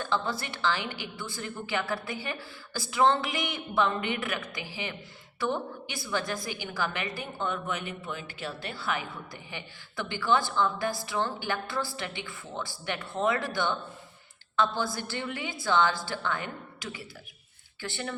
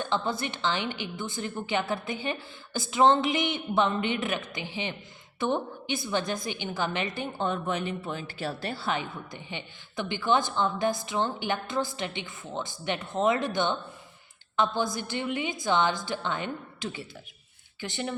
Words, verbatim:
Opposite ion एक दूसरे को क्या करते हैं, स्ट्रांगली बाउंडेड रखते हैं, तो इस वजह से इनका मेल्टिंग और बॉइलिंग पॉइंट क्या होते हैं, हाई होते हैं। तो because of the strong electrostatic force that hold the अपोजिटिवली charged ion together. Question